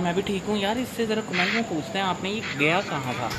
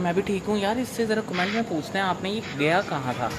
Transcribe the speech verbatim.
मैं भी ठीक हूँ यार। इससे ज़रा कमेंट में पूछते हैं आपने ये गया कहाँ था।